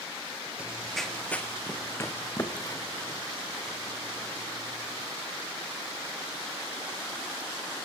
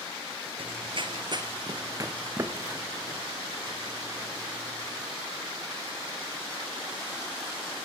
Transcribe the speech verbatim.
(no speech)